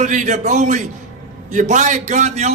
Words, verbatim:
To only you buy a gun, the only